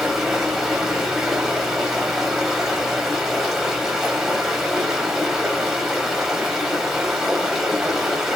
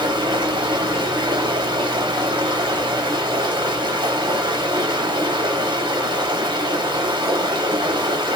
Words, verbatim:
(no speech)